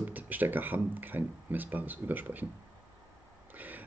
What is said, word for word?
Stecker haben kein messbares Übersprechen.